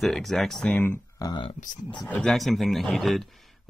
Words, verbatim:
the exact same uh, exact same thing that he did